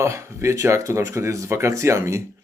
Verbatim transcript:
wiecie jak to na przykład jest z wakacjami.